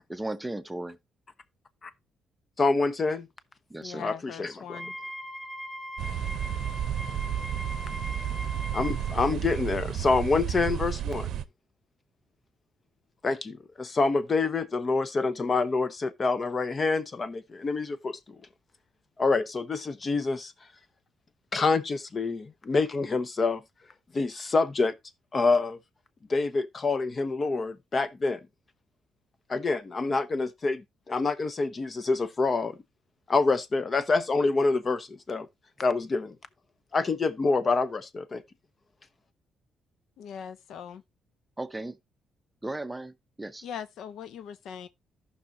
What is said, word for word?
It's one ten, Tori. Psalm one ten? Yes, sir. Yeah, I appreciate it, my brother. I'm I'm getting there. Psalm one ten, verse one. Thank you. A Psalm of David. The Lord said unto my Lord, sit thou at my right hand till I make your enemies your footstool. All right, so this is Jesus consciously making himself the subject of David calling him Lord back then. Again, I'm not gonna say I'm not gonna say Jesus is a fraud. I'll rest there. That's that's only one of the verses that that was given. I can give more, but I'll rest there. Thank you. Yeah, so Okay. Go ahead, Maya. Yes. yeah, so what you were saying